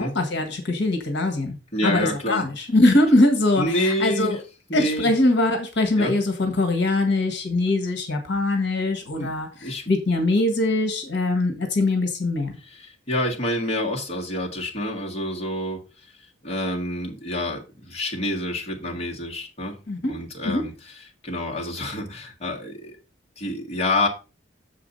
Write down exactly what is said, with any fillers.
asiatische Küche liegt in Asien, ja, aber ja, ist organisch. so, nee, also nee. sprechen wir, sprechen wir ja. eher so von Koreanisch, Chinesisch, Japanisch oder ich, Vietnamesisch. Ähm, erzähl mir ein bisschen mehr. Ja, ich meine mehr ostasiatisch, ne? Also so ähm, ja, Chinesisch, Vietnamesisch, ne? Mhm. Und ähm, mhm. genau, also so, äh, die, ja,